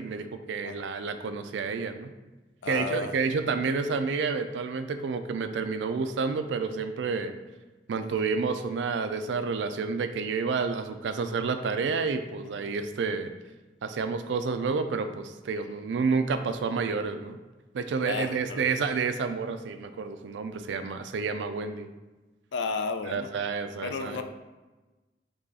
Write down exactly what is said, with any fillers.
me dijo que la, la conocía a ella, ¿no? Que de hecho, que de Ah, hecho también esa amiga eventualmente como que me terminó gustando, pero siempre mantuvimos una de esas relaciones de que yo iba a, a su casa a hacer la tarea y pues ahí este hacíamos cosas luego, pero pues te digo, nu- nunca pasó a mayores, ¿no? De hecho, de, de, de- ah, de esa, de esa morra, sí, me acuerdo su nombre, se llama, se llama Wendy. ah, bueno. Esa, esa, Pero esa. no,